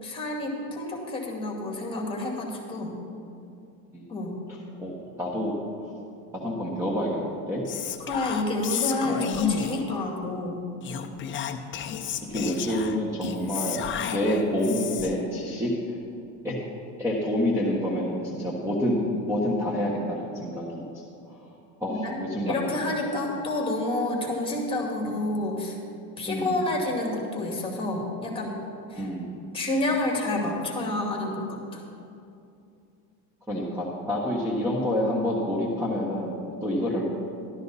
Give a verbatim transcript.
삶이 풍족해진다고 생각을 해 가지고 어. 어 나도 나도 한번 배워봐야겠는데? 그래 이게 은근 쪼끔 재밌더라고. Your blood tastes 이게 bitter 요즘 in 정말 내 도움, silence. 내 지식에 에 도움이 되는 거면 진짜 뭐든 뭐든 다 해야겠다는 생각이 어 근데 요즘 이렇게 약간 하니까 또 너무 정신적으로 피곤해지는 것도 있어서 약간 음. 균형을 잘 맞춰야 하는 것 같아. 그러니까 나도 이제 이런 거에 한번 몰입하면은 또 이거를